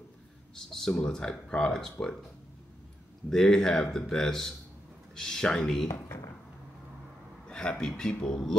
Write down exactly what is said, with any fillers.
similar type products, but they have the best shiny, happy people look.